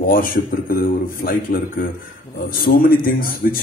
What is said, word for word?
worship இருக்குது, ஒரு ஃப்ளைட்ல இருக்கு, so many things which